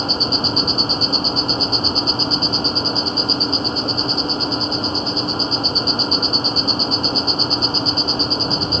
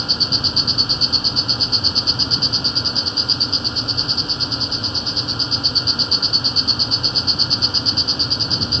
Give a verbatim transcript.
(no speech)